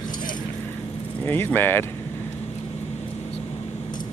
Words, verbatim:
Yeah, he's mad.